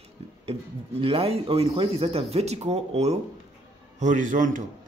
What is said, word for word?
line, or inequality is either vertical or horizontal.